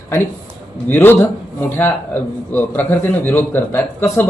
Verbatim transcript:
आणि विरोधक मोठ्या प्रखरतेनं विरोध करतात. कसं